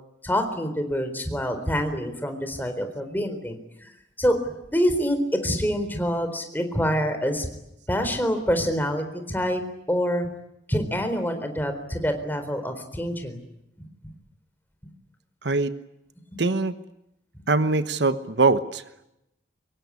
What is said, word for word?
talking to birds while dangling from the side of a building. So, do you think extreme jobs require a special personality type, or can anyone adapt to that level of danger? I think a mix of both.